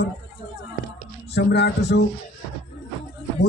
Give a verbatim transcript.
सम्राट असो